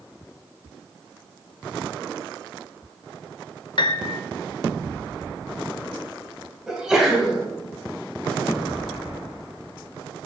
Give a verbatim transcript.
(no speech)